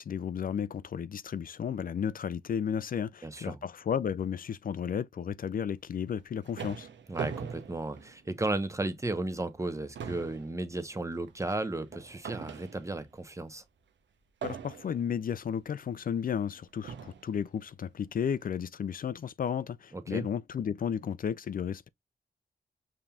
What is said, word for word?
Si des groupes armés contrôlent les distributions, bah, la neutralité est menacée, hein. Bien Puis alors sûr. parfois, bah, il vaut mieux suspendre l'aide pour rétablir l'équilibre et puis la confiance. Ouais, complètement. Et quand la neutralité est remise en cause, est-ce qu'une médiation locale euh, peut suffire à rétablir la confiance? Alors parfois, une médiation locale fonctionne bien, hein, surtout quand tous les groupes sont impliqués et que la distribution est transparente, hein. Ok. Mais bon, tout dépend du contexte et du respect.